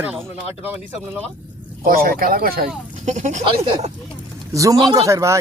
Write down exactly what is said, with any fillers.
জুম্মন কসাই ভাই।